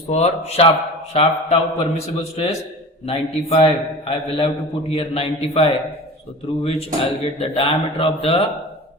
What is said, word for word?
for shaft. Shaft tau permissible stress ninety-five. I will have to put here ninety-five. So through which I will get the diameter of the